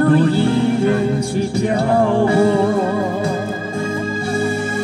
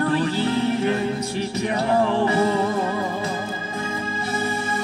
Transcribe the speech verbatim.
不一人去漂泊。